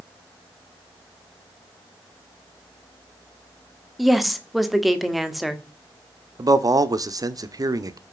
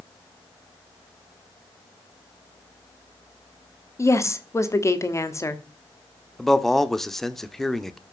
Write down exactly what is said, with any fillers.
"Yes," was the gaping answer. Above all was the sense of hearing